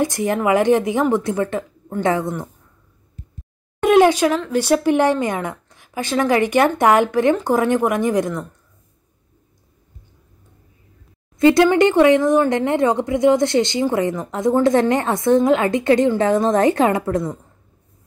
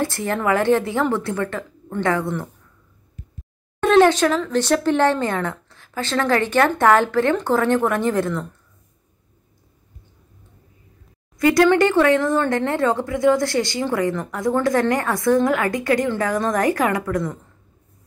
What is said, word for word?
ചെയ്യാൻ വളരെയധികം ബുദ്ധിമുട്ട് ഉണ്ടാകുന്നു. ഒരു ലക്ഷണം വിശപ്പില്ലായ്മയാണ്. ഭക്ഷണം കഴിക്കാൻ താല്പര്യം കുറഞ്ഞു കുറഞ്ഞു വരുന്നു. വിറ്റമിൻ ഡി കുറയുന്നത് കൊണ്ട് തന്നെ രോഗപ്രതിരോധ ശേഷിയും കുറയുന്നു. അതുകൊണ്ട് തന്നെ അസുഖങ്ങൾ അടിക്കടി ഉണ്ടാകുന്നതായി കാണപ്പെടുന്നു.